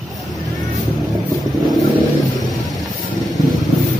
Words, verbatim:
(no speech)